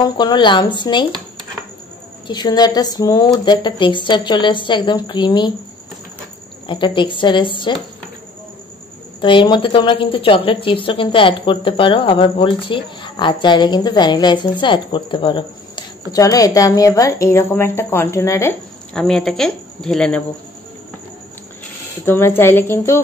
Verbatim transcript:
কোনো লাম্পস নেই, কি সুন্দর একটা স্মুথ একটা টেক্সচার চলে এসছে, একদম ক্রিমি একটা টেক্সচার এসছে। তো এর মধ্যে তোমরা কিন্তু চকলেট চিপসও কিন্তু অ্যাড করতে পারো, আবার বলছি, আর চাইলে কিন্তু ভ্যানিলা এসেন্সও অ্যাড করতে পারো। তো চলো এটা আমি এবার এইরকম একটা কন্টেনারে আমি এটাকে ঢেলে নেব। তোমরা চাইলে কিন্তু